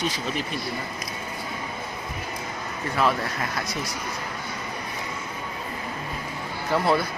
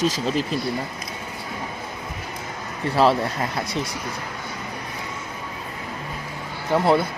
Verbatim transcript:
지시가 돼 핀디나至少得还还清晰一下，长跑的。